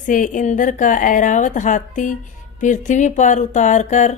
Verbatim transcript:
से इंद्र का ऐरावत हाथी पृथ्वी पर उतारकर